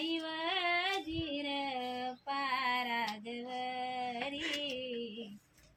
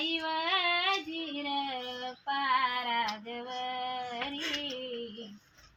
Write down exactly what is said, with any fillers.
वजीर पारागवरी